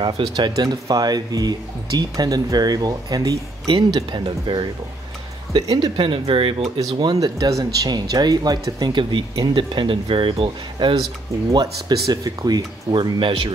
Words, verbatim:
is to identify the dependent variable and the independent variable. The independent variable is one that doesn't change. I like to think of the independent variable as what specifically we're measuring.